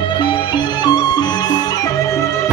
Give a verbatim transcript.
(no speech)